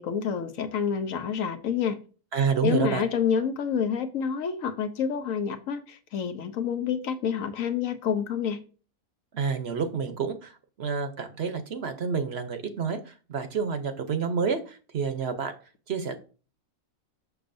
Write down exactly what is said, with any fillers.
cũng thường sẽ tăng lên rõ rệt đó nha. À, đúng Nếu rồi đó mà ở bạn. trong nhóm có người hơi ít nói hoặc là chưa có hòa nhập á, thì bạn có muốn biết cách để họ tham gia cùng không nè? À, nhiều lúc mình cũng, ờ, cảm thấy là chính bản thân mình là người ít nói và chưa hòa nhập được với nhóm mới ấy, thì, à, nhờ bạn chia sẻ